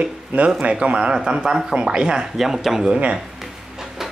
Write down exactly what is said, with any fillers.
Nước này có mã là tám tám không bảy ha, giá một trăm rưỡi ngàn.